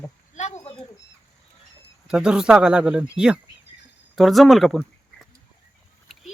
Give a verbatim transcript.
लागू का धरू तर धरूच लागा लागल ये तर जमल का पण